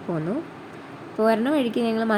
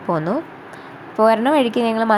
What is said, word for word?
പോന്നു. പോരണ വഴിക്ക് ഞങ്ങൾ